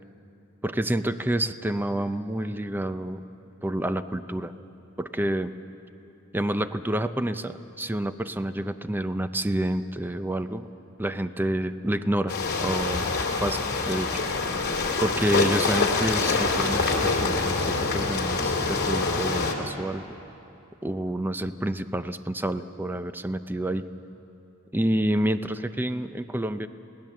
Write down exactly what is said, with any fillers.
Porque siento que ese tema va muy ligado por, a la cultura. Porque, digamos, la cultura japonesa, si una persona llega a tener un accidente o algo, la gente le ignora o pasa, de hecho. Porque ellos saben que si no tenemos que esa persona de pronto pasó algo, uno es el principal responsable por haberse metido ahí. Y mientras que aquí en, en Colombia